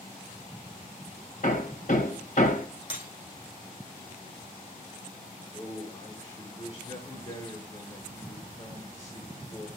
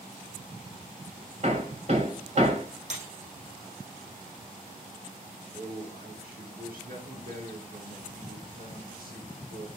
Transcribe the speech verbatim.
Oh, actually, there's nothing better than a U C four